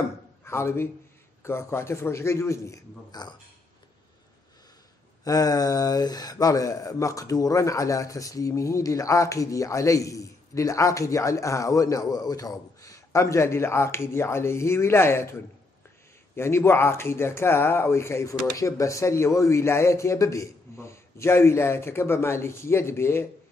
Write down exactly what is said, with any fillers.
حاڵبی کەواتە فرۆشەکەی دروست نییە بەڵێ مەقدوڕەن على تسليمه للعاقد عليه للعاقد على وتوابو أمجا للعاقد عليه ولاية يعني بو عاقدك أو كي فروشه بسرية وولايته ببي جا ولايتك بمالكية بي